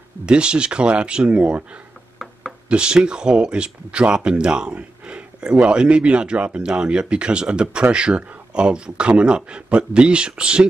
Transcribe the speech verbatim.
This is collapsing more. The sinkhole is dropping down. Well, it may be not dropping down yet because of the pressure of coming up. But these sink